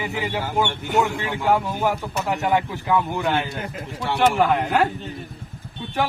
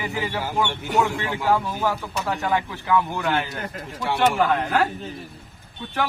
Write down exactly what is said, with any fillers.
इसलिए जब कोर्ट काम हुआ तो पता चला कुछ काम हो रहा है, कुछ चल रहा है ना, कुछ चल